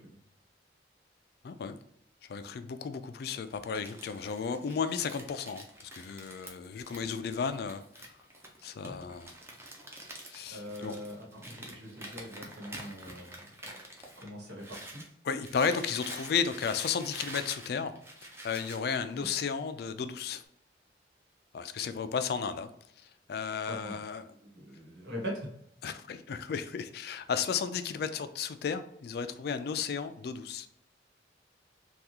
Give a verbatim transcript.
Ah ouais. J'aurais cru beaucoup, beaucoup plus euh, par rapport à l'agriculture. J'aurais au moins mis cinquante pour cent. Parce que euh, vu comment ils ouvrent les vannes, euh, ça. Euh, bon. Attends, je vais te dire exactement euh, comment c'est réparti. Oui, il paraît donc qu'ils ont trouvé donc, à soixante-dix kilomètres sous terre, euh, il y aurait un océan de, d'eau douce. Alors, est-ce que c'est vrai ou pas? C'est en Inde. Hein. Euh, Répète. oui, oui, oui. À soixante-dix kilomètres sous terre, ils auraient trouvé un océan d'eau douce.